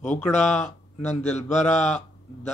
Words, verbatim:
وکړه نن دلبره د